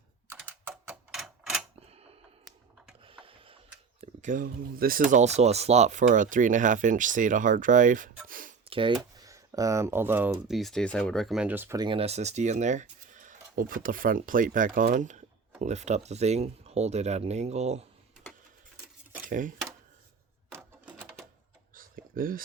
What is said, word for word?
There we go. This is also a slot for a three and a half inch SATA hard drive. Okay. Um, although these days I would recommend just putting an S S D in there. We'll put the front plate back on, lift up the thing, hold it at an angle. Okay. Just like this.